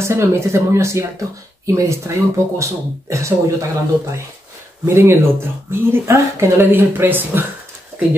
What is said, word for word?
hacerme este moño así alto y me distrae un poco eso, esa cebollota grandota ahí. Miren el otro. Miren, ah, que no le dije el precio. que yo